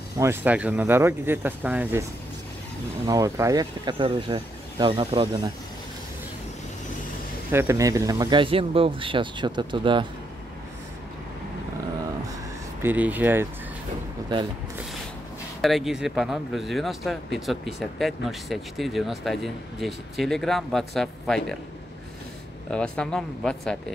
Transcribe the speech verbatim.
Можете также на дороге где-то остановить. Здесь новый проект, который уже давно продано. Это мебельный магазин был. Сейчас что-то туда э, переезжают. Далее. Дорогие зрители, по номеру плюс девяносто пятьсот пятьдесят пять ноль шестьдесят четыре девяносто один десять. Телеграм, WhatsApp, Viber. В основном в WhatsApp.